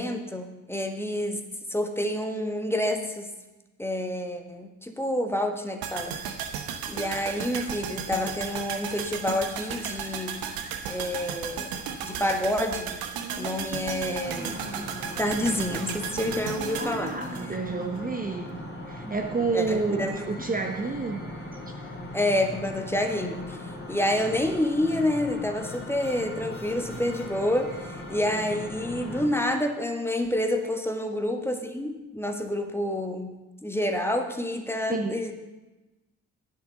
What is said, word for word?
eles sorteiam ingressos, é, tipo vault, né, que fala. E aí, meu filho, estava tendo um festival aqui de, é, de pagode, o nome é Tardezinha, não sei se você já ouviu falar. Eu já ouvi. É com é, o, o Thiaguinho? É, com o cantor Thiaguinho. E aí eu nem ia, né, ele tava super tranquilo, super de boa. E aí, do nada, uma empresa postou no grupo, assim, nosso grupo geral, que tá... Sim.